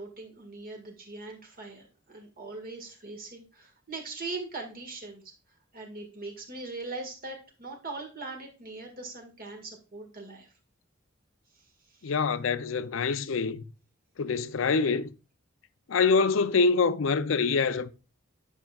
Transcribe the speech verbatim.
floating near the giant fire and always facing an extreme conditions. And it makes me realize that not all planet near the sun can support the life. Yeah, that is a nice way to describe it. I also think of Mercury as a